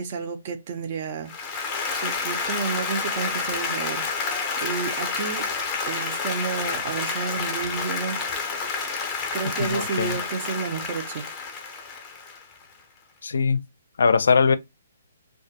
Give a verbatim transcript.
es algo que tendría que, que, que normalmente tengo que hacer desde ahora. Y aquí, estando avanzado en el video, creo que he decidido okay. que esa es la mejor opción. Sí, abrazar al bebé.